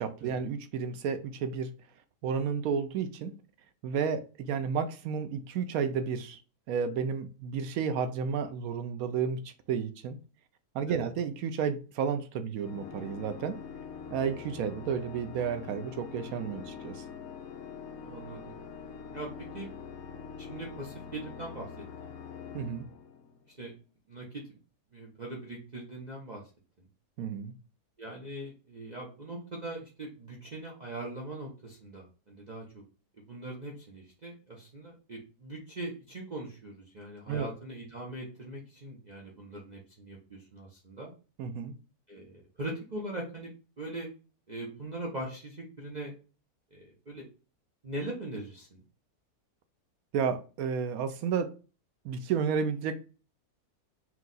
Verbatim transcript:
çaplı. Yani üç birimse üçe bir oranında olduğu için ve yani maksimum iki üç ayda bir e, benim bir şey harcama zorundalığım çıktığı için hani Evet. genelde iki üç ay falan tutabiliyorum o parayı zaten. iki üç ayda da öyle bir değer kaybı çok yaşanmıyor açıkçası. Anladım. Ya peki şimdi pasif gelirden bahsettin. Hı hı. İşte nakit, eee, para biriktirdiğinden bahsettin. Hı hı. Yani, eee, ya, bu noktada, işte, bütçeni ayarlama noktasında, hani, daha çok, e, bunların hepsini, işte, aslında, eee, bütçe için konuşuyoruz. Yani, Evet. hayatını idame ettirmek için, yani, bunların hepsini yapıyorsun aslında. Hı hı. Eee, pratik olarak, hani, böyle, eee, bunlara başlayacak birine, eee, böyle, neler önerirsin? Ya, eee, aslında bir şey önerebilecek